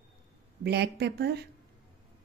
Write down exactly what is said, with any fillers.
black pepper,